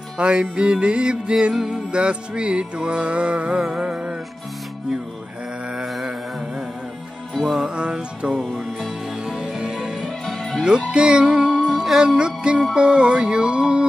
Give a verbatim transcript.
I believed in the sweet word you have once told me, looking and looking for you.